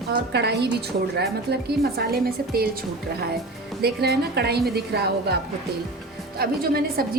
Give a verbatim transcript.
और कढ़ाई भी छोड़ रहा है, मतलब कि मसाले में से तेल छूट रहा है। देख रहे हैं ना, कढ़ाई में दिख रहा होगा आपको तेल। तो अभी जो मैंने सब्जी